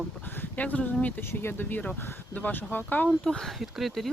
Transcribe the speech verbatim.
Як зрозуміти, що є довіра до вашого аккаунту? Відкрити